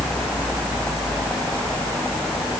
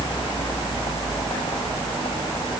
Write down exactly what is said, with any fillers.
(no speech)